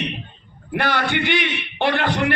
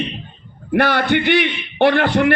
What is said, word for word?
ना अतिथि और ना सुनने